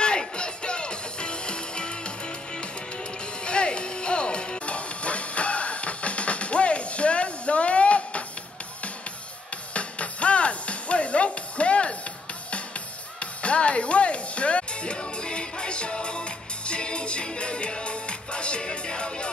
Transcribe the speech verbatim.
Hey! Let's go! Hey! Oh!魏全龙，汉魏龙坤，赖魏全。用力拍手，轻轻的扭，发现要有。